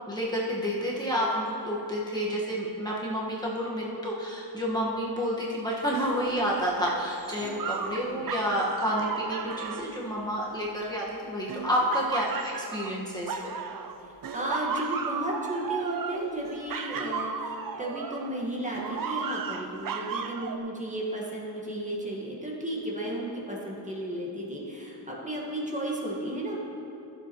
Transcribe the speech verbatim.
लेकर के देते थे, आप उनको टोकते थे। जैसे मैं अपनी मम्मी का बोलूँ, मेरे को तो जो मम्मी बोलती थी बचपन में वही आता था, चाहे वो कपड़े हो या खाने-पीने की चीज़ें जो मम्मा लेकर के आती थी वही। तो आपका क्या एक्सपीरियंस है इस पे? अ, जब बहुत छोटे होते जभी अ, तभी तो मैं ही लाती थी हाँ कभी कभी बोलती थी मम्मी मुझे ये पसंद मुझे ये चाहिए तो ठीक है मैं उनकी पसंद के ले लेती थी। अपनी अपनी चॉइस होती है ना।